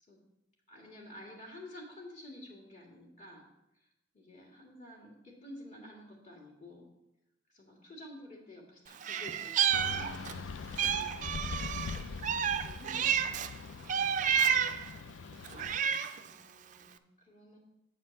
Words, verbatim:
그래서 아 왜냐면 아이가 항상 컨디션이 좋은 게 아니니까 이게 항상 예쁜 짓만 하는 것도 아니고 그래서 막 표정 부릴 때 옆에서 다 보고 있어야 되고 그러면